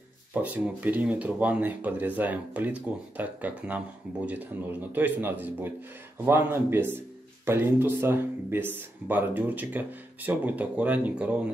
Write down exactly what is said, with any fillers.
по всему периметру ванны подрезаем плитку так, как нам будет нужно. То есть у нас здесь будет ванна без плинтуса, без бордюрчика. Все будет аккуратненько, ровно.